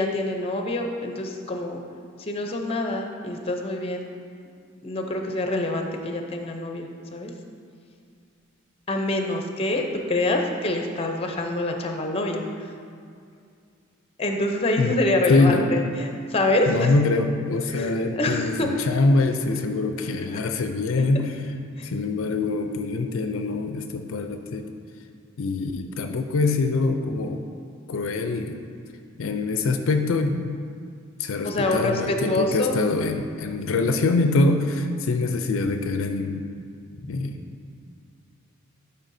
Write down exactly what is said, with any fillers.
ya tiene novio, entonces como si no son nada y estás muy bien, no creo que sea relevante que ella tenga novio, ¿sabes? A menos que tú creas que le estás bajando la chamba al novio. Entonces ahí sí sería Sí, relevante, ¿sabes? no, no creo. O sea, él es su chamba y estoy seguro que la hace bien. Sin embargo, pues yo entiendo, ¿no? Esta parte. Y tampoco he sido como cruel en ese aspecto. Se ha O sea, un respetado el tiempo que he respetuoso. estado en, en relación y todo, sin necesidad de caer en, eh,